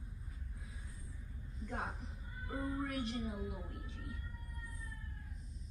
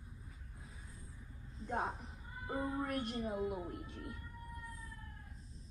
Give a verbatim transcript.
Got original Luigi.